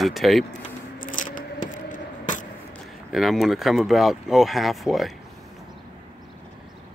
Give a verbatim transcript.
the tape, and I'm going to come about oh halfway.